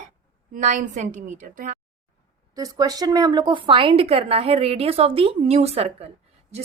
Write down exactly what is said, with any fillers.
Nine centimetre. तो यहाँ तो इस क्वेश्चन में हम लोग को फाइंड करना है radius of the new circle,